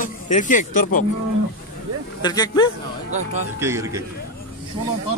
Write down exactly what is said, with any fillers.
Erkek, torpok. Erkek mi? Erkek, erkek.